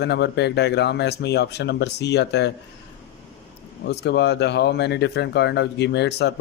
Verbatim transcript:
Number पे एक diagram है, इसमें ये ऑप्शन नंबर सी आता है। उसके बाद how many different kind of गीमेट्स are